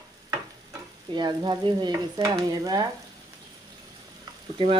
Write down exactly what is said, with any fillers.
পেঁয়াজ ভাজি হয়ে গেছে, আমি এবার পুঁটি মাছ